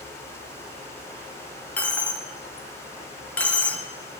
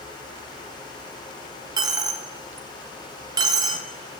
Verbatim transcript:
(no speech)